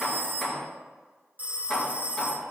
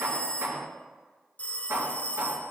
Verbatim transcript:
(no speech)